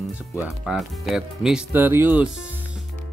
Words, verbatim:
sebuah paket misterius.